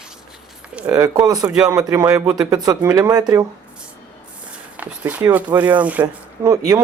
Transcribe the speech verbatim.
Колесо в діаметрі має бути п'ятсот міліметрів. Ось такі от варіанти. Ну, йому